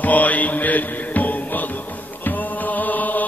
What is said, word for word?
hainleri olmalı.